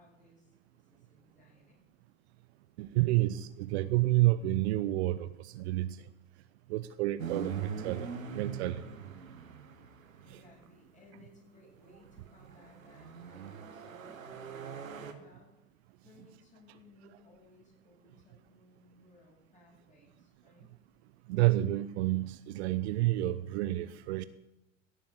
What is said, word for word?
It really is. It's like opening up a new world of possibility, both curricular and mentally. mentally. That's a great point. It's like giving your brain a fresh